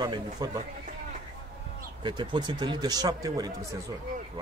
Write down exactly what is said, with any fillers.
oamenii de fotbal, că te poți întâlni de șapte ori într-un sezon.